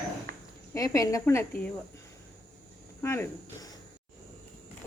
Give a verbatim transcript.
ඒ පෙන්නපු නැතිව හරිද